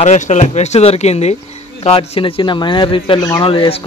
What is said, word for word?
Harvester లకు rest దొరికింది కాబట్టి చిన్న చిన్న మైనర్ రిపేర్లు మనోళ్ళు చేసుకుంటారు.